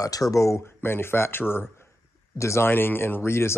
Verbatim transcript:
a turbo manufacturer designing and redesigning